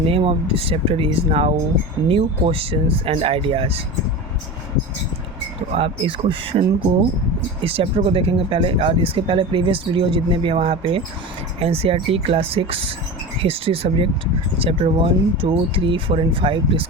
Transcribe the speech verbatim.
Name of this chapter is now new questions and ideas. तो आप इस question को इस चैप्टर को देखेंगे पहले, और इसके पहले प्रीवियस वीडियो जितने भी हैं वहाँ पे NCERT class six history subject chapter one two three four and five